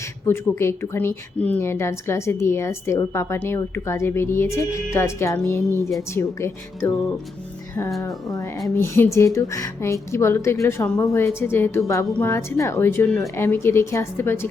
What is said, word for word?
পুচকুকে একটুখানি ডান্স ক্লাসে দিয়ে আসতে, ওর পাপা নিয়ে ও একটু কাজে বেরিয়েছে, তো আজকে আমি নিয়ে যাচ্ছি ওকে। তো আমি যেহেতু কি বলতো এগুলো সম্ভব হয়েছে যেহেতু বাবু মা আছে না, ওই জন্য অ্যামিকে রেখে আসতে পারছি।